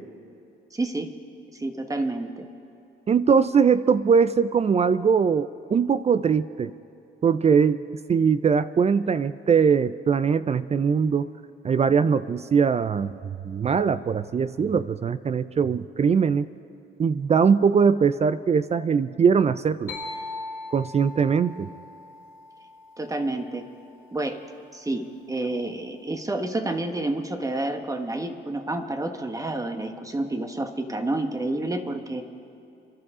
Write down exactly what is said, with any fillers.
Sí, sí, sí, totalmente. Entonces esto puede ser como algo un poco triste, porque si te das cuenta en este planeta, en este mundo, hay varias noticias malas, por así decirlo, personas que han hecho crímenes, y da un poco de pesar que esas eligieron hacerlo conscientemente. Totalmente. Bueno, sí, eh, eso, eso también tiene mucho que ver con, ahí nos vamos para otro lado de la discusión filosófica, ¿no? Increíble porque